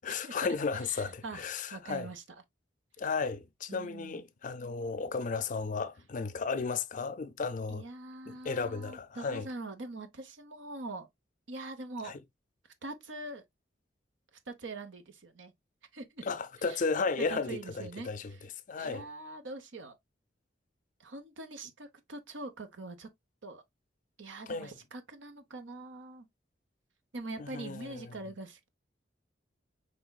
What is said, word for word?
ファイナルアンサーで。あ、わかはい。りました。はい。ちなみうん。に、あの、岡村さんは何かありますか？あいやの、選ぶなー、ら。どはい。うだろう。でも私も、いやーでも、はい。二つ、二つ選んでいいですよね。あ、二つ、はい。選んで二ついいいただいて大ですよね。丈夫です。いはい。やー、どうしよう。本当に視覚と聴覚はちょっと、いやーでも視はい。覚なのかな。でもやっうぱりミュージカルーん。が好